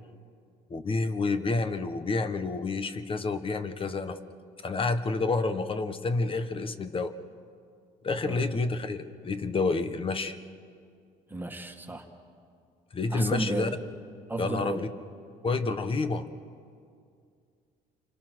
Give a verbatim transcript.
وبي وبيعمل وبيعمل وبيشفي كذا وبيعمل كذا. انا انا قاعد كل ده بقرا المقاله ومستني الاخر اسم الدواء. الاخر لقيته ايه؟ تخيل لقيت الدواء ايه؟ المشي. المشي صح. لقيت احسن المشي ده. دواء. يا افضل نهار ابيض، دواء. فوائد رهيبه.